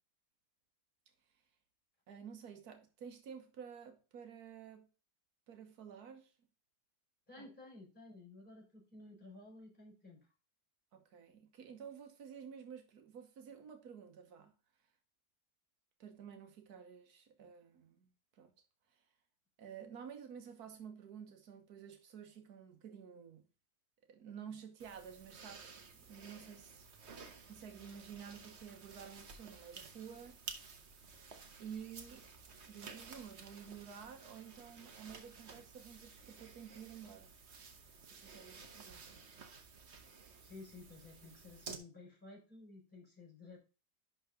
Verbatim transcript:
Ah, não sei, está tens tempo para para para falar? Tenho, Ou tenho, tenho. Eu agora estou aqui no intervalo e tenho tempo. ok, que então vou-te fazer as mesmas per vou fazer uma pergunta, vá, para também não ficares, hã, pronto. Ah, normalmente eu também só faço uma pergunta, senão depois as pessoas ficam um bocadinho, eh, não chateadas, mas sabes, não sei se consegues imaginar o que é que é abordar uma pessoa no meio da rua e das duas uma, vão ignorar ou então ao meio da conversa vão dizer que a pessoa tem que ir embora. Se fizer esta pergunta. Sim, sim, pois é, tem que ser assim bem feito e tem que ser direto